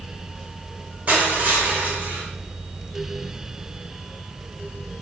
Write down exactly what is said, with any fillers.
(no speech)